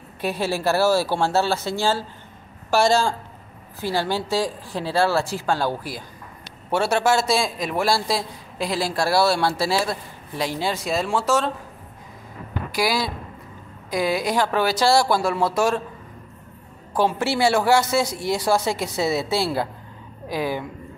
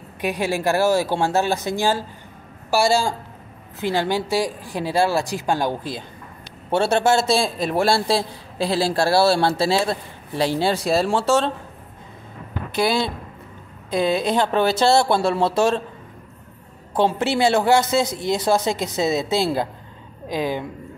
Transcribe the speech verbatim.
que es el encargado de comandar la señal para finalmente generar la chispa en la bujía. Por otra parte, el volante es el encargado de mantener la inercia del motor, que eh, es aprovechada cuando el motor comprime a los gases y eso hace que se detenga. Eh,